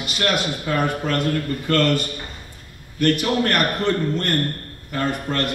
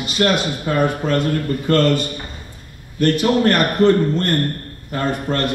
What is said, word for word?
Success as parish president because they told me I couldn't win parish president.